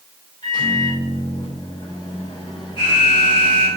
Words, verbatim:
(no speech)